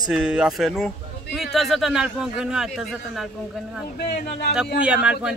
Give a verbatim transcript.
C'est affaire nous. Oui, de temps en temps, on a le grenade, de temps en temps, on a le grenade. D'un coup, il y a mal